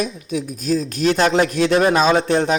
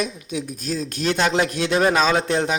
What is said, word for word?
ঘি ঘি থাকলে ঘি দেবে, না হলে তেল থাকলে